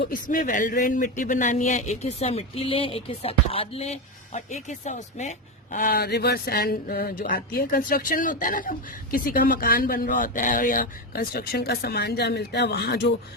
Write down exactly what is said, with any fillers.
तो इसमें well drain मिट्टी बनानी है। एक हिस्सा मिट्टी लें, एक हिस्सा खाद लें और एक हिस्सा उसमें रिवर सैंड जो आती है। कंस्ट्रक्शन में होता है ना, जब किसी का मकान बन रहा होता है और या कंस्ट्रक्शन का सामान जहाँ मिलता है वहाँ जो